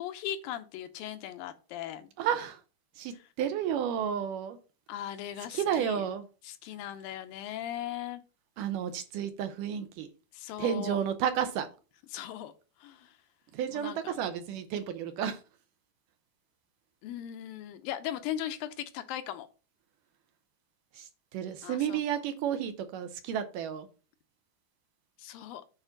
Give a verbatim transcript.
コーヒー館っていうチェーン店があって、あ、知ってるよ。あれが好好きだき、好よ。きなんだよね。あの落ち着いた雰囲気。天井その高さ。う、そ天井う。もうのなん高さか、は別に店舗によるか。うーん、いや、でも天井比較的高いかも。知ってる。炭あ、火そう。焼きコーヒーとか好きだったよ。そう。